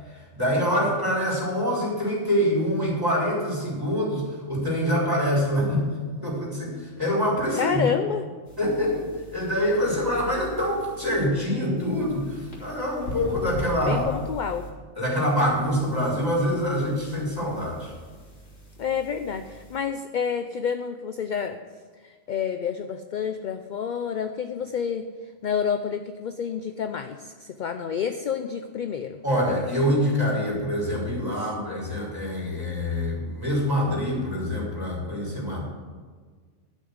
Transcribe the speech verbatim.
Daí a hora que parece são onze e trinta e um e quarenta segundos, o trem já aparece, né? Era uma pressão. Caramba! E daí você fala, mas é tão certinho tudo. É um pouco daquela... Bem pontual. Daquela bagunça do Brasil, às vezes a gente sente saudade. É verdade. Mas, é, tirando que você já é, viajou bastante para fora, o que que você, na Europa, o que que você indica mais? Você fala, não, esse eu indico primeiro. Olha, eu indicaria, por exemplo, ir lá, por exemplo, é, é, mesmo Madrid, por exemplo, para conhecer Madrid.